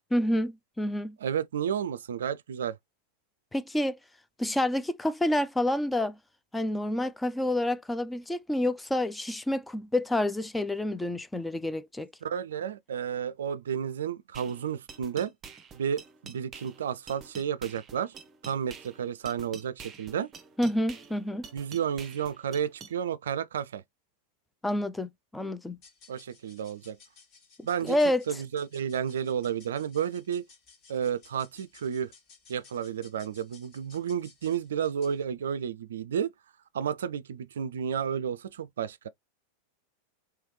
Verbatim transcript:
Hı hı. Hı hı. Evet, niye olmasın? Gayet güzel. Peki dışarıdaki kafeler falan da hani normal kafe olarak kalabilecek mi yoksa şişme kubbe tarzı şeylere mi dönüşmeleri gerekecek? Şöyle e, o denizin havuzun üstünde bir birikinti asfalt şey yapacaklar. Tam metrekaresi aynı olacak şekilde. Hı hı hı hı. Yüzüyorsun yüzüyorsun karaya çıkıyorsun o kara kafe. Anladım, anladım. O şekilde olacak. Bence çok da Evet. güzel, eğlenceli olabilir. Hani böyle bir e, tatil köyü yapılabilir bence. Bu, bugün, bugün gittiğimiz biraz öyle öyle gibiydi. Ama tabii ki bütün dünya öyle olsa çok başka.